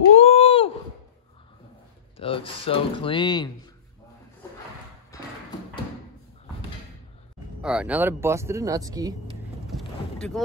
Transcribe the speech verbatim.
Woo! That looks so clean. All right, now that I busted a nutski, took a